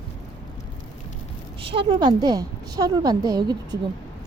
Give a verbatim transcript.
샤룰반데 샤룰반데 여기도 지금